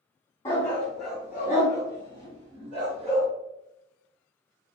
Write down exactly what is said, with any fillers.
(no speech)